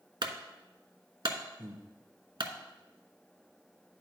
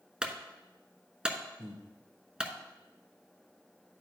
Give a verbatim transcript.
Hmm.